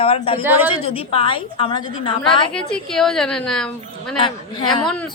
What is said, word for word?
আবার দাবি করেছে যদি পাই, আমরা যদি না পাই দেখেছি কেউ জানে না, মানে এমন